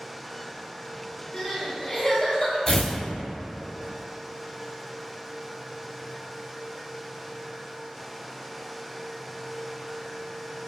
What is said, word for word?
(no speech)